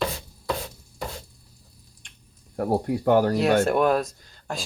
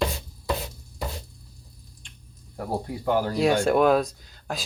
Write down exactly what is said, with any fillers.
That little piece bothering you? Yes, it was. I